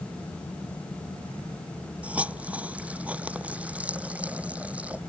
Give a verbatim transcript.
(no speech)